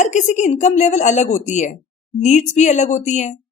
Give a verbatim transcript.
हर किसी की income level अलग होती है, नीड्स भी अलग होती हैं,